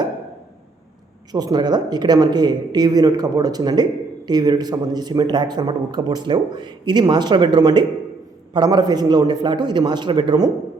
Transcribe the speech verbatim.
చూస్తున్నారు కదా, ఇక్కడే మనకి టీవీ యూనిట్ కబోర్డ్ వచ్చిందండి. టీవీ యూనిట్కి సంబంధించి సిమెంట్ ర్యాక్స్ అనమాట, వుడ్ కబోర్డ్స్ లేవు. ఇది మాస్టర్ బెడ్రూమ్ అండి, పడమర ఫేసింగ్లో ఉండే ఫ్లాటు. ఇది మాస్టర్ బెడ్రూము.